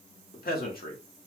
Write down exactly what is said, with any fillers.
The peasantry.